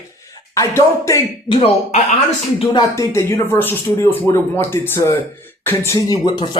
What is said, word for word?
I don't think, you know, I honestly do not think that Universal Studios would have wanted to continue with Professor